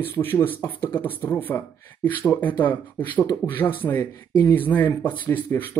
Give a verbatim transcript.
случилась автокатастрофа, и что это что-то ужасное, и не знаем последствия, что